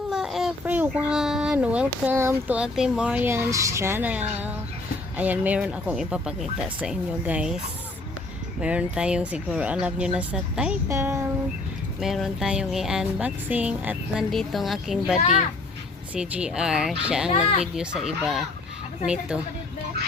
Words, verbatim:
Hello everyone! Welcome to Ate Marian's channel. Ayan, meron akong ipapakita sa inyo guys. Meron tayong, siguro alam nyo na sa title, meron tayong i-unboxing at nandito ang aking buddy, si G R. Siya ang nag-video sa iba nito.